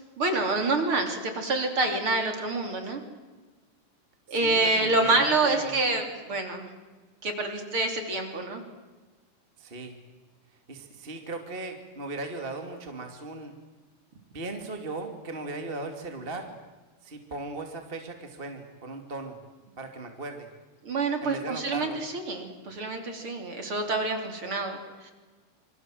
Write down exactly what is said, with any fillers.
Bueno, normal, se te pasó el detalle, nada del otro mundo, ¿no? Sí, la Eh, lo malo es familia. que, bueno, que perdiste ese tiempo, ¿no? Sí. Y s sí, creo que me hubiera ayudado mucho más un pienso yo que me hubiera ayudado el celular si pongo esa fecha que suene con un tono para que me acuerde, Bueno, en pues vez de posiblemente anotarlo. sí, posiblemente sí, eso te habría funcionado.